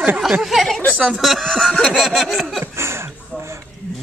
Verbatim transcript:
Okay. Or something.